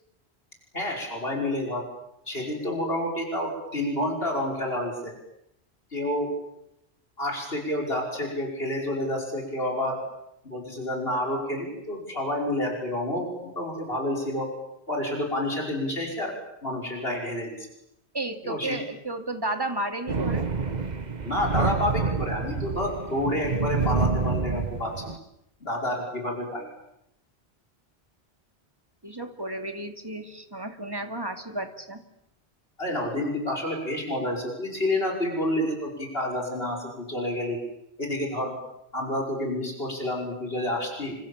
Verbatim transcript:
হ্যাঁ, সবাই মিলে ধর সেদিন তো মোটামুটি তাও তিন ঘন্টা রং খেলা হয়েছে। কেউ আসছে, কেউ যাচ্ছে, কেউ খেলে চলে যাচ্ছে, কেউ আবার বলতেছে যে না আরো খেলি। তো সবাই মিলে আর কি, রঙও মোটামুটি ভালোই ছিল। পরে শুধু পানির সাথে মিশাইছে আর মানুষের গায়ে ঢেলে দিচ্ছে। এই তো তোকে সে কেউ তো দাদা মারেনি ধরে? না, দাদা পাবে কি করে? আমি তো ধর দৌড়ে একবারে পালাতে পারলে কাকু পাচ্ছি, দাদা আর কিভাবে পাই? এসব করে বেরিয়েছিস, আমার শুনে এখন হাসি পাচ্ছে। আরে না, ওদিন কিন্তু আসলে বেশ মজা হয়েছে। তুই ছিলি না, তুই বললি যে তোর কি কাজ আছে না আছে, তুই চলে গেলি। এদিকে ধর আমরাও তোকে মিস করছিলাম, তুই যদি আসতি।